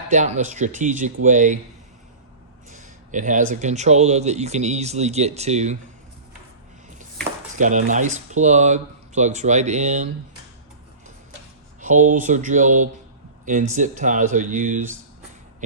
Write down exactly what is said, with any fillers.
out in a strategic way. It has a controller that you can easily get to. It's got a nice plug, plugs right in. Holes are drilled and zip ties are used.